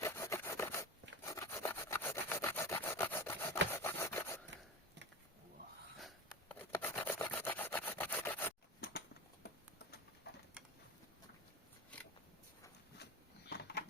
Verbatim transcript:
(no speech)